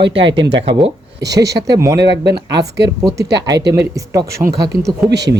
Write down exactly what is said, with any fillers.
ছয়টা আইটেম দেখাবো। সেই সাথে মনে রাখবেন আজকের প্রতিটা আইটেমের স্টক সংখ্যা কিন্তু খুবই সীমিত।